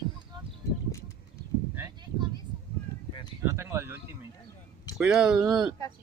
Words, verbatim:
¿Eh? No tengo el último. Cuidado, no. Casi.